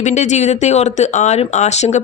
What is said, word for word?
ദിലീപിന്റെ ജീവിതത്തെ ഓർത്ത് ആരും ആശങ്ക